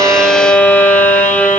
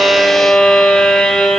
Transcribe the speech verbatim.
(no speech)